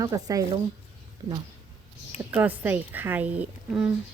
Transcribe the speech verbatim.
เอาก็ใส่ลงเนาะแล้วก็ใส่ไข่อืม